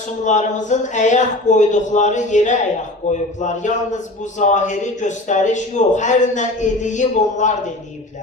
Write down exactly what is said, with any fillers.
Məsumlarımızın əyaq qoyduqları yerə əyaq qoyublar. Yalnız bu zahiri göstəriş yox, hər nə ediyib onlar da ediyiblər.